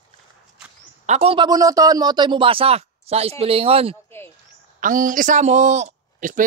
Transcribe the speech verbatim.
Akong pabunuton mo to'y mubasa sa ispelingon. Okay. Ang isa mo